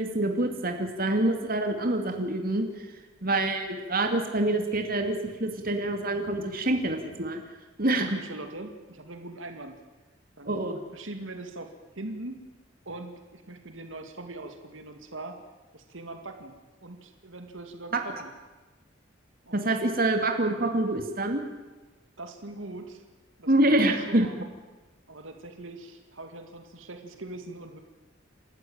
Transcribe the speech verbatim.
Geburtstag. Bis dahin musst du leider an anderen Sachen üben, weil gerade ist bei mir das Geld leider nicht so flüssig, dass ich einfach sagen kann, so, ich schenke dir das jetzt mal. Charlotte, ich habe einen guten Einwand. Dann oh. verschieben wir das auf hinten und ich möchte mit dir ein neues Hobby ausprobieren, und zwar das Thema Backen und eventuell sogar Kochen. Das heißt, ich soll backen und kochen, du isst dann? Das klingt gut. Das klingt nee. gut. Aber tatsächlich habe ich ansonsten ein schlechtes Gewissen und